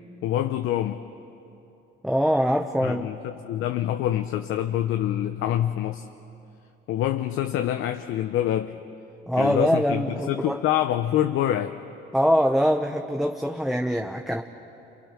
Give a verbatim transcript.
وبرضه دراما. اه عارفه انا. المسلسل ده من أقوى المسلسلات برضه اللي اتعملت في مصر. وبرضه مسلسل اللي أنا عايش في جلباب أبي. اه يعني ده لا أصلا لا كان بحبه قصته ده. بتاع غفور البرعي. اه ده بحبه ده بصراحة، يعني كان